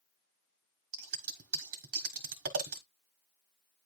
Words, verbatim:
(no speech)